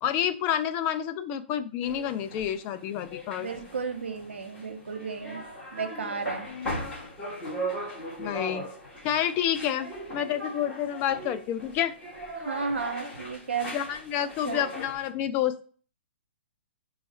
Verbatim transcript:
और ये पुराने ज़माने से तो बिल्कुल भी नहीं करनी चाहिए शादी-वादी का। बिल्कुल भी नहीं, बिल्कुल भी बेकार है। नहीं, चल ठीक है, मैं तेरे से थोड़ी देर में बात करती हूँ, ठीक है? हाँ, हाँ, ठीक है। ध्यान रख तू भी चल अपना और अपनी दोस्त